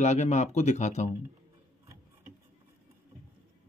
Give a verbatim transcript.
आगे मैं आपको दिखाता हूँ।